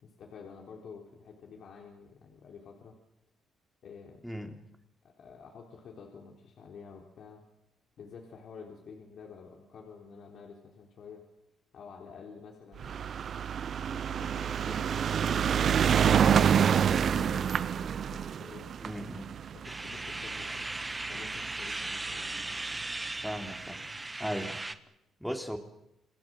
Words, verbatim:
نستفاد. انا برضو في الحته دي بعاني يعني بقالي فتره. إيه، امم. احط خطط وما امشيش عليها وبتاع. بالذات في حوار السبيكنج ده بقى بقرر ان انا امارس مثلا شويه، او على الاقل مثلا امم. فاهمك، فاهم. ايوه. بص هو